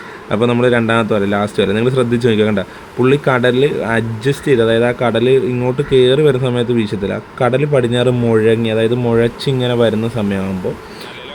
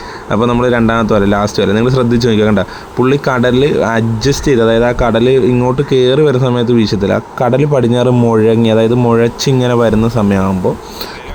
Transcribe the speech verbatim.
അപ്പോൾ നമ്മൾ രണ്ടാമത്തെ വല ലാസ്റ്റ് വല നിങ്ങൾ ശ്രദ്ധിച്ച് നോക്കുക. കണ്ട പുള്ളി കടലിൽ അഡ്ജസ്റ്റ് ചെയ്ത്, അതായത് ആ കടൽ ഇങ്ങോട്ട് കയറി വരുന്ന സമയത്ത് വീശത്തില്ല. ആ കടൽ പടിഞ്ഞാറ് മുഴങ്ങി, അതായത് മുഴച്ചിങ്ങനെ വരുന്ന സമയമാകുമ്പോൾ